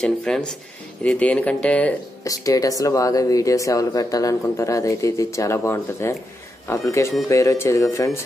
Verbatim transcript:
Friends ఇది దేనికంటే status లో బాగా వీడియోస్ ఎవరు పెట్టాలనుకుంటారో అదైతే ఇది చాలా బాగుంటది. అప్లికేషన్ పేరు వచ్చేది ఫ్రెండ్స్